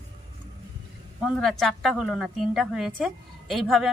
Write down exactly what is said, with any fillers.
বন্ধুরা চারটা হলো না, তিনটা হয়েছে। এইভাবে